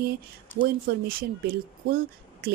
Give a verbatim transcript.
वो इन्फॉर्मेशन बिल्कुल